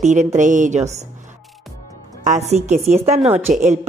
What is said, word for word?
entre ellos. Así que si esta noche el